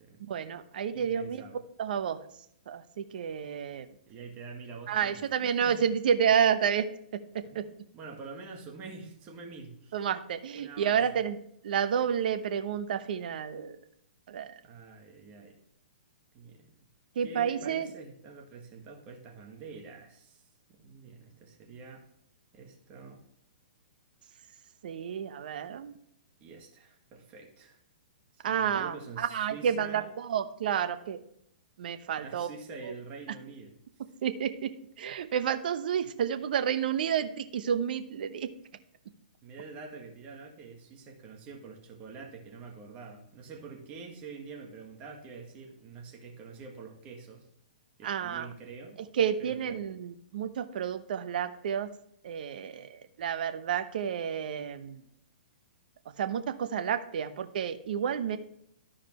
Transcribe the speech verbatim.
Bueno, ahí te dio mil puntos Impensado. a vos. Así que. Y ahí te da mil a vos Ah, yo también. también no, ochenta y siete, ah, está bien. Bueno, por lo menos sumé, sumé mil. Tomaste. Una Y ahora más. tenés la doble pregunta final. A ver, Ay, ay, ay. Bien. ¿qué ¿Qué países? países están representados por estas banderas? Bien, este sería esto Sí, a ver. y esta. Perfecto. Si no me equivoco, Ah, son ah, hay que mandar Suiza, dos, claro, que me la faltó. Suiza y el Reino Unido. Sí. Me faltó Suiza. Yo puse Reino Unido y, ti- y Submit le dije. Mirá el dato que tiraron, ¿no? Que Suiza es conocido por los chocolates, que no me acordaba. No sé por qué, si hoy en día me preguntabas, te iba a decir, no sé qué es conocido por los quesos, que también Ah, creo, es que pero por... tienen muchos productos lácteos. Eh, la verdad que, o sea, muchas cosas lácteas, porque igualmente